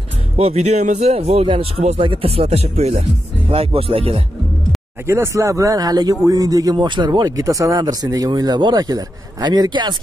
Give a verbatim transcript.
Bu videomizni Volgani ishqibozlarga tirsilab tashlab qo'yinglar. Like bosinglar akalar. Akalar, sizlar bilan haligi o'yindagi moshlar bor, Gita San Andreas degan o'yinlar bor akalar. Amerikanskiy